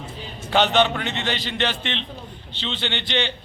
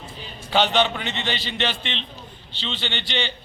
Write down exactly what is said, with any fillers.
खासदार प्रणितीताई शिंदे असतील, शिवसेनेचे